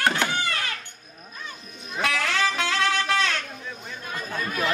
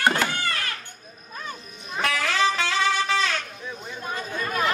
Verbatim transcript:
(no speech)